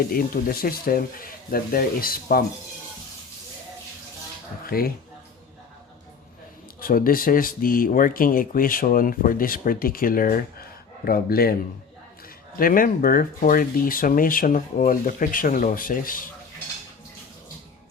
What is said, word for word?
into the system that there is pump. Okay, so this is the working equation for this particular problem. Remember, for the summation of all the friction losses,